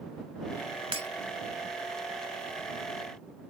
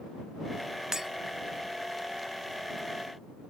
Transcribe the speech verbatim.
(no speech)